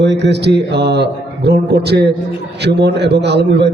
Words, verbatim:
ওই ক্রেস্টটি গ্রহণ করছে সুমন এবং আলমুল ভাই।